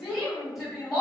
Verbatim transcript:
seem to be